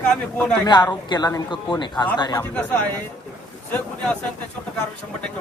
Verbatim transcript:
तुम्ही आरोप केला, नेमकं कोण आहे खासदार आहे? कसं आहे, जर कुणी असेल त्याच्यावर कारवाई शंभर टक्के